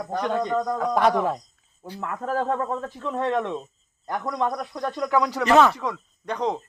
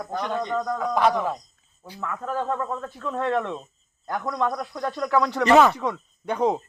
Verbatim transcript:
বসে থাকে পা দোলায়। ওই মাথাটা দেখো একবার কতটা চিকন হয়ে গেল, এখনই মাথাটা সোজা ছিল কেমন ছিল চিকন দেখো।